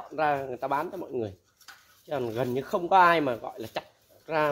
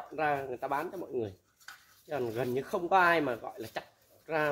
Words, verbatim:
ra người ta bán cho mọi người, chứ gần như không có ai mà gọi là chặt ra